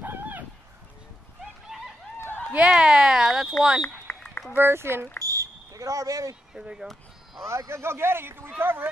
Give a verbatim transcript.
Yeah, that's one version. Take it hard, baby. Here we go. All right, go, go get it. You can recover it.